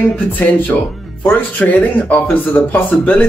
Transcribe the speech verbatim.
Potential. Forex trading offers the possibility